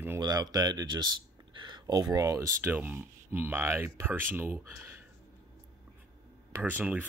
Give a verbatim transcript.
even without that, it just overall is still my personal, personally